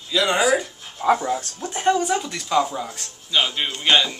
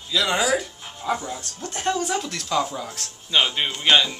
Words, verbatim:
You haven't heard? Pop rocks? What the hell is up with these pop rocks? No, dude, we got